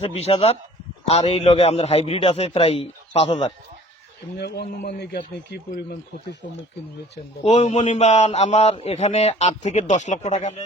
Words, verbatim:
বিশ হাজার আর এই লগে আমাদের হাইব্রিড আছে প্রায় পাঁচ হাজার। অনুমানিক আপনি কি পরিমাণ ক্ষতির সম্মুখীন হয়েছেন? ওই অনুমান আমার এখানে আট থেকে দশ লক্ষ টাকা।